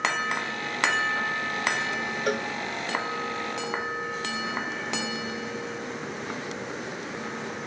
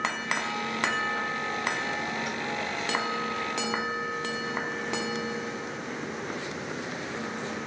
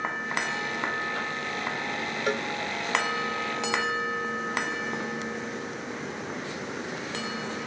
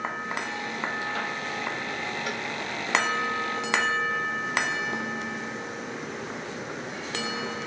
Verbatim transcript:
(no speech)